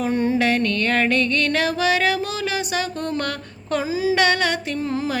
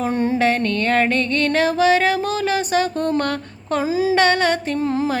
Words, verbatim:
కొండని అడిగిన వరముల సగుమ కొండల తిమ్మ